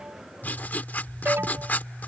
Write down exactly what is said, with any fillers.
(no speech)